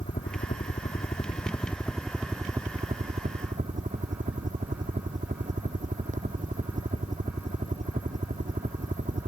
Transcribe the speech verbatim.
(no speech)